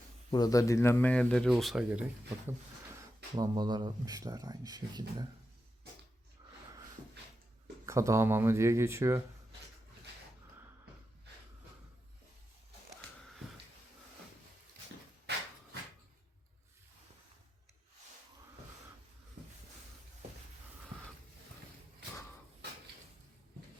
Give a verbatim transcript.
Burada dinlenme yerleri olsa gerek. Bakın lambalar atmışlar aynı şekilde. Kadı hamamı diye geçiyor.